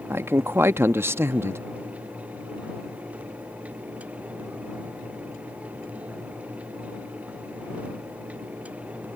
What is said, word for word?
I can quite understand it.